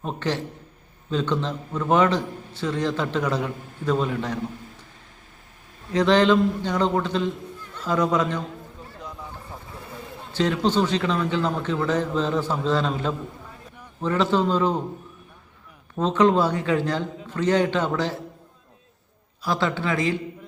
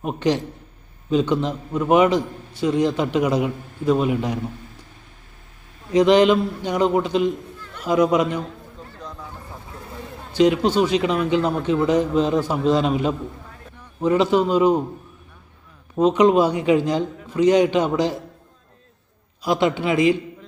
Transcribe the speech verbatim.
ഒക്കെ വിൽക്കുന്ന ഒരുപാട് ചെറിയ തട്ടുകടകൾ ഇതുപോലെ ഉണ്ടായിരുന്നു. ഏതായാലും ഞങ്ങളുടെ കൂട്ടത്തിൽ ആരോ പറഞ്ഞു, ചെരുപ്പ് സൂക്ഷിക്കണമെങ്കിൽ നമുക്കിവിടെ വേറെ സംവിധാനമില്ല. ഒരിടത്തു നിന്നൊരു പൂക്കൾ വാങ്ങിക്കഴിഞ്ഞാൽ ഫ്രീ ആയിട്ട് അവിടെ ആ തട്ടിനടിയിൽ